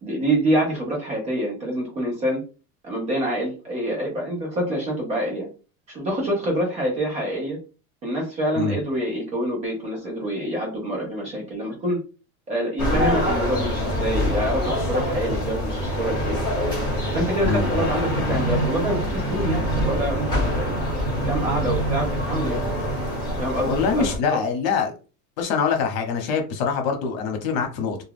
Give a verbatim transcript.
دي دي, دي يعني خبرات حياتيه. انت لازم تكون انسان مبدئيا عاقل. اي اي بقى انت وصلت العشرينات تبقى عاقل يعني، مش بتاخد شويه خبرات حياتيه حقيقيه من ناس فعلا امم قدروا ي- يكونوا بيت، وناس قدروا ي- يعدوا بمر- بمشاكل. لما تكون آه، يفهمك الموضوع مش ازاي، يعرفك خبرات حقيقيه ازاي مش خبرات ايه. فانت كده خدت خلاص عندك فكره عن ده. الوضع مش مسؤول يعني، الوضع كام قعده وبتاع بتتعامل يعني. فاهم قصدي؟ والله بس مش، لا اه لا. بص انا اقول لك على حاجه، انا شايف بصراحه برضو، انا بتفق معاك في نقطه.